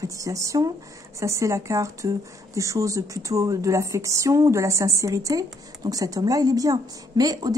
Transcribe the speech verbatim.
concrétisation. Ça, c'est la carte des choses plutôt de l'affection, de la sincérité. Donc cet homme-là, il est bien. Mais au